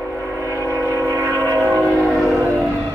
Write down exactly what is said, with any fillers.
(no speech)